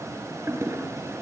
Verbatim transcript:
(no speech)